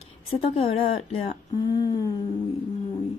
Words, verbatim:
Ese toque dorado le da muy, muy